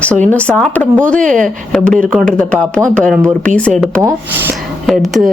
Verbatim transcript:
So இன்னும் சாப்பிடும்போது எப்படி இருக்குன்றதை பார்ப்போம். இப்போ நம்ம ஒரு பீஸ் எடுப்போம், எடுத்து